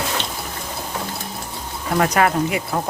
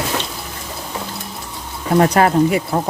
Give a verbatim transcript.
ธรรมชาติของเห็ดเขาก็